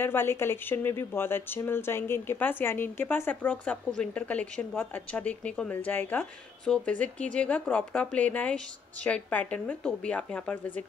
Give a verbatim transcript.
वाले कलेक्शन में भी बहुत अच्छे मिल जाएंगे इनके पास, यानी इनके पास अप्रॉक्स आपको विंटर कलेक्शन बहुत अच्छा देखने को मिल जाएगा। सो विजिट कीजिएगा। क्रॉप टॉप लेना है शर्ट पैटर्न में तो भी आप यहाँ पर विजिट